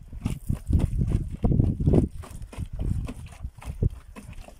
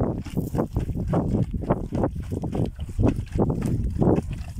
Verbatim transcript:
(no speech)